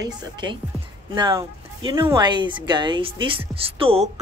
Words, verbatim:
Guys, okay. Now, you know why, guys? This stalk